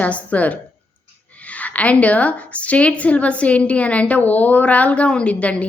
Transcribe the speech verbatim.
చేస్తారు. And state syllabus ఏంటి అని అంటే ఓవరాల్గా ఉండిద్దండి.